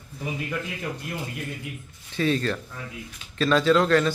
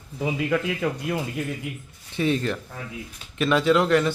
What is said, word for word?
ਦੋਂਦੀ ਕੱਟੀ ਚੌਗੀ ਹੋਣੀ ਹੈ ਵੀਰ ਜੀ। ਠੀਕ ਆ। ਹਾਂਜੀ। ਕਿੰਨਾ ਚਿਰ ਹੋ ਗਿਆ ਇਹਨੂੰ